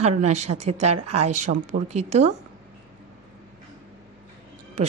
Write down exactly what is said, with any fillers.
ধারণার সাথে তার আয় সম্পর্কিত